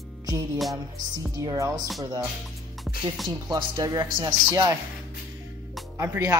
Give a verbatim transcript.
J D M C D R Ls for the fifteen plus W R X and S T I. I'm pretty happy.